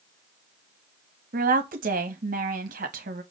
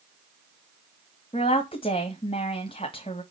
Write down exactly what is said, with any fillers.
Throughout the day, Marian kept her